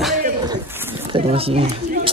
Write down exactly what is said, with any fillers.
这东西